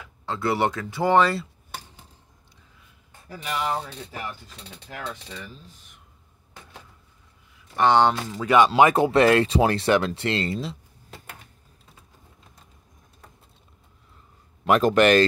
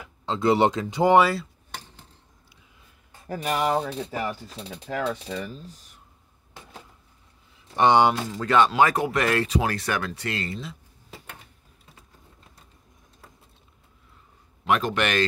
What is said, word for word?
a good looking toy. And now we're going to get down to some comparisons. Um, we got Michael Bay twenty seventeen. Michael Bay